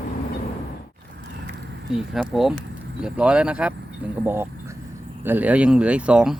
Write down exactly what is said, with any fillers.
นี่ครับผมเรียบร้อยแล้วนะครับหนึ่งกระบอกแล้วเหลือยังเหลืออีกสอง